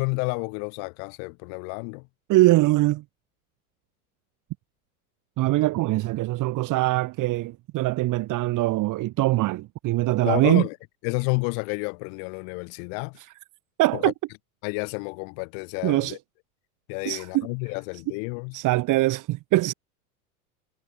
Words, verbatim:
Ponete la boca y lo saca, se pone blando. Ya, bueno. No me venga con esa, que esas son cosas que tú la estás inventando y todo mal. Porque invéntatela No, bien. esas son cosas que yo aprendí en la universidad, porque allá hacemos competencia No de, sé. de adivinanzas y de acertijos. Salte de eso.